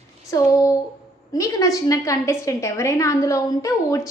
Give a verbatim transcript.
so మీకు నచ్చిన contestant ఎవరైనా అందులో ఉంటే ఓట్